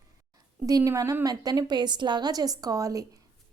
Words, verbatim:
దీన్ని మనం మెత్తని పేస్ట్ లాగా చేసుకోవాలి.